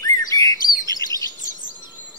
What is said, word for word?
(no speech)